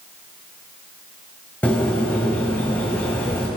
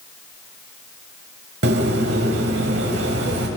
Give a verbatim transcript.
(no speech)